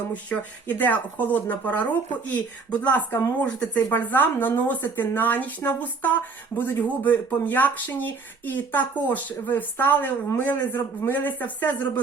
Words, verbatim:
тому що йде холодна пора року. І, будь ласка, можете цей бальзам наносити на ніч на вуста, будуть губи пом'якшені. І також ви встали, вмили, вмилися, все зробили.